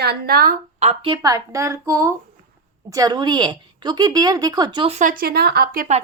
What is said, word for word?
जानना आपके पार्टनर को ज़रूरी है, क्योंकि डियर देखो जो सच है ना आपके पार्टनर